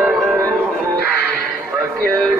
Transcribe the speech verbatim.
Aquel